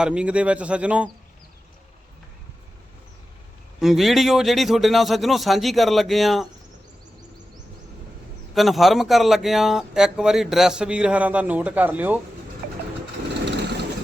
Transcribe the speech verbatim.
Farming ਦੇ ਵਿੱਚ ਸੱਜਣੋ ਵੀਡੀਓ ਜਿਹੜੀ ਤੁਹਾਡੇ ਨਾਲ ਸੱਜਣੋ ਸਾਂਝੀ ਕਰਨ ਲੱਗੇ ਆ, ਕਨਫਰਮ ਕਰਨ ਲੱਗੇ ਆ। ਇੱਕ ਵਾਰੀ ਐਡਰੈਸ ਵੀਰ ਹਰਾਂ ਦਾ ਨੋਟ ਕਰ ਲਿਓ।